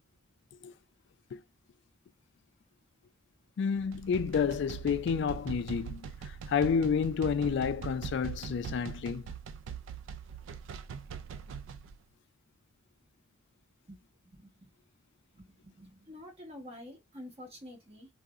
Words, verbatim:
Hmm, it does. Speaking of music, have you been to any live concerts recently? Not in a while, unfortunately.